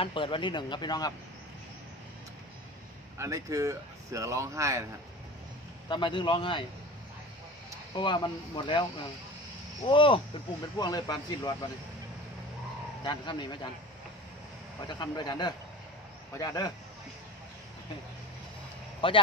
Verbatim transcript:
อันเปิดวันที่หนึ่งครับพี่น้องครับอันนี้คือเสือร้องไห้นะฮะทำไมถึงร้องไห้เพราะว่ามันหมดแล้วโอ้เป็นปุ่มเป็นพวงเลยปานชิ้นรวดวันนี้จานข้ามนี้ไหมจานขอจะคำด้วยจานเด้อขอจานเด้อ